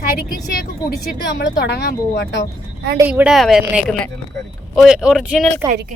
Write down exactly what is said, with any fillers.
കരിക്ക് ഷേക്ക് കുടിച്ചിട്ട് നമ്മൾ തുടങ്ങാൻ പോവാ കേട്ടോ. അതുകൊണ്ട് ഇവിടെ വന്നേക്കുന്നത് ഒറിജിനൽ കരിക്ക്